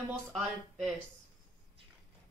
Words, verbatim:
Al S.